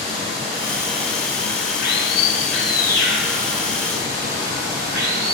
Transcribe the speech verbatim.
(no speech)